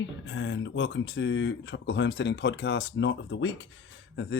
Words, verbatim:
And welcome to Tropical Homesteading Podcast, Not of the Week. This